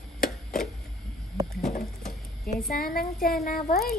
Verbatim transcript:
Chạy xa nắng che na với